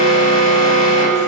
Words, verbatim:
(no speech)